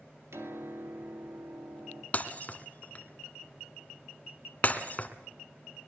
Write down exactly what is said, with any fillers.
(no speech)